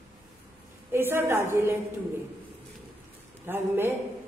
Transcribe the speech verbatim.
ऐसा दार्जिलिंग टू में, 다음에